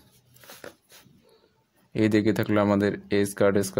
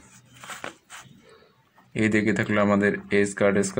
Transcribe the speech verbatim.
এই দিকে থাকলো আমাদের এস কার্ড স্কোয়ার